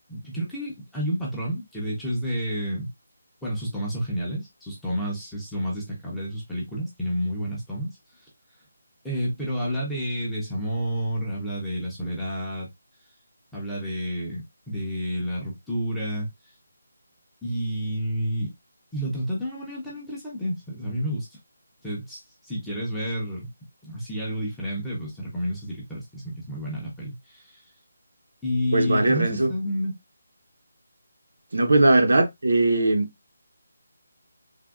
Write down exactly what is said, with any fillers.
Creo que hay un patrón que de hecho es de, bueno, sus tomas son geniales, sus tomas es lo más destacable de sus películas, tiene muy buenas tomas. Eh, pero habla de desamor, habla de la soledad, habla de, de la ruptura y, y lo trata de una manera tan interesante. O sea, a mí me gusta. Entonces, si quieres ver así algo diferente, pues te recomiendo esos directores que dicen que es muy buena la peli. Pues ¿Y qué vale, más está? Renzo. No, pues la verdad, eh,